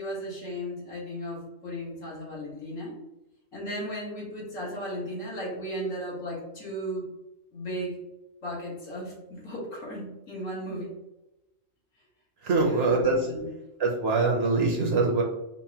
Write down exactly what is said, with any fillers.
He was ashamed, I think, of putting salsa Valentina. And then when we put salsa Valentina, like we ended up like two big buckets of popcorn in one movie. It was Well, that's that's wild and delicious as well.